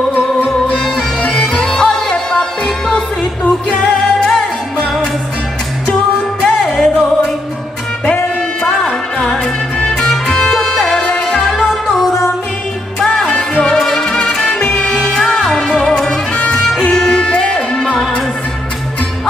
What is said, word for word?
Oye papito, si tú quieres más, yo te doy, ven pa' acá. Yo te regalo toda mi pasión, mi amor y demás.